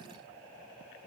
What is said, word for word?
(no speech)